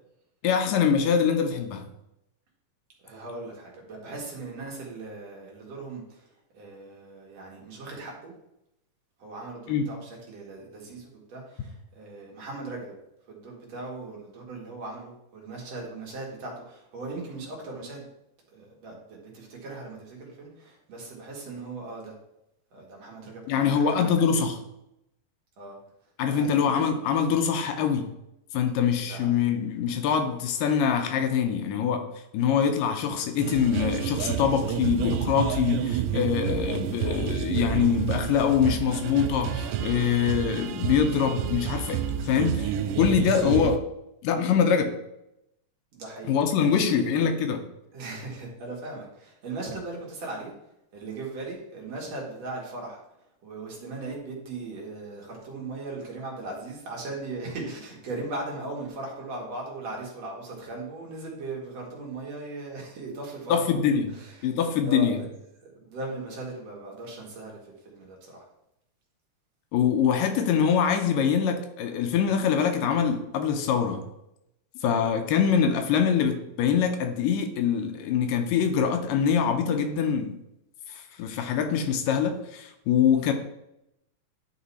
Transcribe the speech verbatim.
ايه احسن المشاهد اللي انت بتحبها؟ هاقول لك حاجة، ب باحس من الناس ال اللي دورهم آآ يعني مش واخد حقّه، هو عمل الدور بتاعه مم. بشكل ل لذيذ وبتاع. آآ محمد رجب في الدور بتاعه، الدور اللي هو عمله والمشهد والمشاهد بتاعته، هو يمكن مش أكتر مشاهد آآ ب ب بتفتكرها لمّا تفتكر الفيلم، بس باحس إن هو آه ده، آه ده محمد رجب يعني هو ادى دوره آآ صح. آه، عارف انت اللي هو يعني عمل عمل دوره صح قوي. فانت مش ده م- مش هتقعد تستنى حاجة تاني، يعني هو ان هو يطلع شخص اتم، شخص طبقي بيروقراطي، آه، ب- يعني باخلاقه مش مظبوطة، آه، بيضرب مش عارف ايه، فاهم؟ كل ده هو، لا محمد رجب ده هو حقيقي. اصلا وشه يبين لك كده. أنا فاهمك. المشهد بقى اللي كنت تسأل عليه، اللي جه في بالي، المشهد بتاع الفرح و وسليمان عيد بيدّي آآ خرطوم مَيّة لكريم عبد العزيز عشان ي كريم بعد ما قوّم الفرح كلّه على بعضه والعريس والعروسة اتخانقوا، نزل ب بخرطوم المَيّة ي يطفّي الفرح يطفي كلّه. الدنيا، يطفي آه، د الدنيا. ده من المشاهد اللي ما باقدرش أنساها اللي في الفيلم ده بصراحة. و- وحتة ان هو عايز يبين لك الفيلم ده، خلي بالك اتعمل قبل الثورة، فكان من الافلام اللي بتبين لك قد ايه ال... ان كان في اجراءات امنيه عبيطه جدا في في حاجات مش مستاهله. وكان